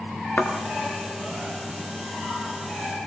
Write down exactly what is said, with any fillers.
(no speech)